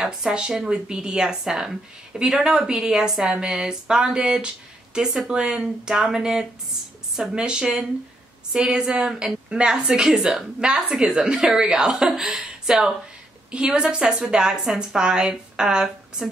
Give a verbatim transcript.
obsession with B D S M. If you don't know what B D S M is, bondage, discipline, dominance, submission, sadism, and masochism. Masochism, there we go. So he was obsessed with that since five, uh, since